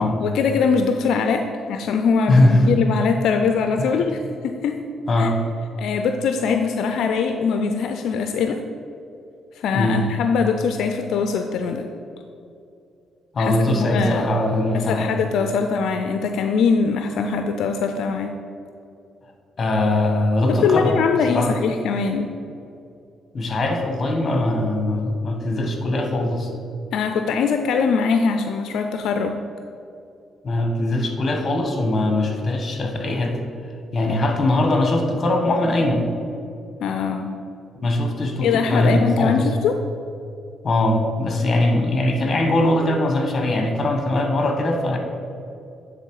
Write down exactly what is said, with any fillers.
هو كده كده مش دكتور علاء عشان هو بيقلب عليا الترابيزة على طول. اه. آه، دكتور سعيد بصراحة رايق وما بيزهقش من الأسئلة، فأنا مم. حابة دكتور سعيد في التواصل الترم ده. اه حاسة دكتور إن هو سعيد صراحة حلو أسهل فعلا. حد تواصلت معاه. أنت كان مين أحسن حد تواصلت معاه؟ آه دكتور دكتور مريم كرم عاملة إيه صراحة. صحيح كمان؟ مش عارف والله، ما ما, ما ما بتنزلش كلية خالص. أنا كنت عايزة أتكلم معاها عشان مشروع التخرج. ما بتنزلش كلية خالص، وما ما شفتهاش في أي حتة. يعني حتى النهاردة أنا شفت كرم وأحمد أيمن، اه. ما شفتش إيه ده، دكتور أحمد مريم أيمن كمان خالص. شفته؟ اه بس يعني يعني كان قاعد جوه الأوضة كده، ما سلمش عليه. يعني كرم كان واقف بره كده،